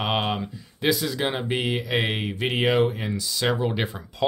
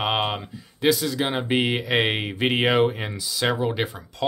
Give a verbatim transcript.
Um, this is going to be a video in several different parts.